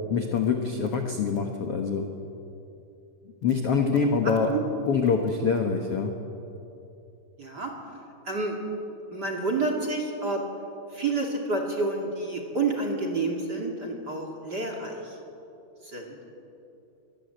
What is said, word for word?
mich dann wirklich erwachsen gemacht hat. Also nicht angenehm, aber unglaublich lehrreich, ja. Ja, ähm, man wundert sich, ob viele Situationen, die unangenehm sind, dann auch lehrreich sind.